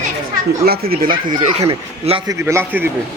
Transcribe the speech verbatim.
লাথি দিবে লাথি দিবে এখানে লাথি দিবে লাথি দিবে